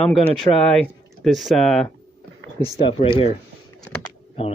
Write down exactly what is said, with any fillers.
I'm gonna try this uh, this stuff right here.